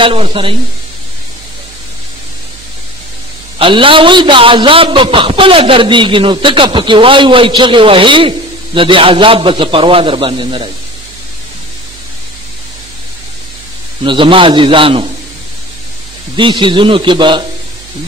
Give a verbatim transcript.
الله وی دا عذاب به پخپله ګرځېږي نو ته که پکې وای وای چغې وهې نو د عذاب به څه پروا در باندې نه راځي. نو زما عزیزانو دې څیزونو کې به